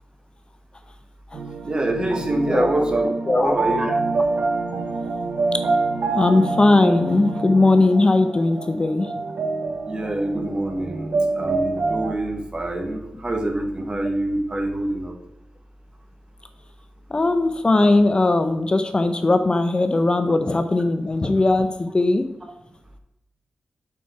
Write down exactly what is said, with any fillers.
Yeah, hey Cynthia, what's up? How are you? I'm fine. Good morning. How you doing today? Yeah, good morning. I'm doing fine. How is everything? How are you? How are you holding up? I'm fine. Um, just trying to wrap my head around what is happening in Nigeria today.